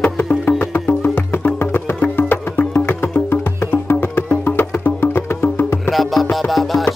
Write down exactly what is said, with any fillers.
Rabba